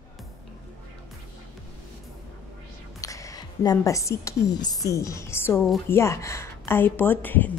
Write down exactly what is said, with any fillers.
Nambah sikisi. So yeah, I bought